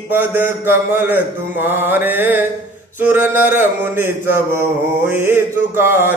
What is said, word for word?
पद कमल तुम्हारे सुर नर मुनि सब होई चुकारे।